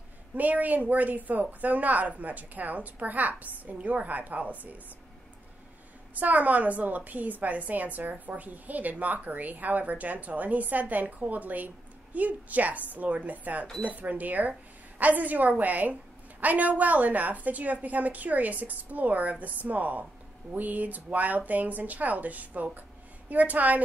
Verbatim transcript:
Merry and worthy folk, though not of much account, perhaps, in your high policies. Saruman was little appeased by this answer, for he hated mockery, however gentle, and he said then coldly, You jest, Lord Mithrandir, as is your way. I know well enough that you have become a curious explorer of the small, weeds, wild things, and childish folk. Your time